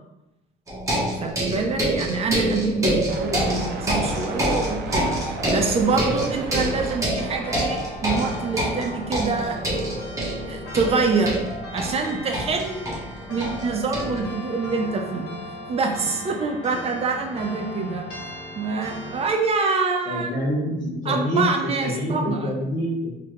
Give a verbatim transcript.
Infatti quella يعني أنا بتجيب بس برضه انت لازم في حاجه ايه من وقت للتاني كده تغير عشان تحل من النظام والهدوء اللي انت فيه بس. فانا ده انا كده ما هي يعني اطباع ناس طبعا.